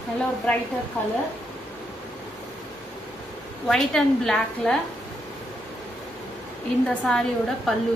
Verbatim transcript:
நல்ல ஒரு brighter color. White and black la இந்த சாரியோட பல்லு